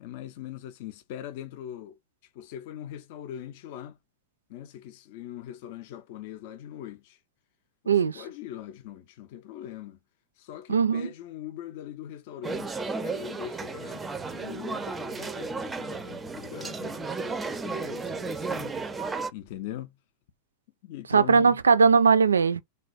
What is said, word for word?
É mais ou menos assim, espera dentro, tipo, você foi num restaurante lá, né? Você quis ir num restaurante japonês lá de noite. Você Isso. pode ir lá de noite, não tem problema. Só que uhum. pede um Uber dali do restaurante. Entendeu? Então, só para não ficar dando mole e meio.